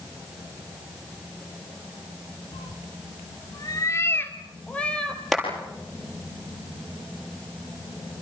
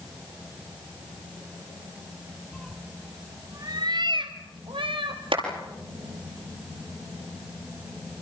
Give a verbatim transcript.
(no speech)